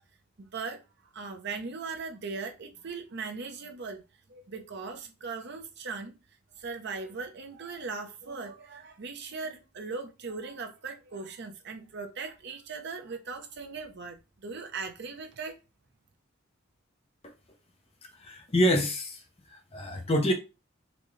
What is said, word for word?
But uh, when you are uh, there, it feels manageable because cousins turn survival into a laughter. We share look during awkward questions and protect each other without saying a word. Do you agree with that? Yes, uh, totally.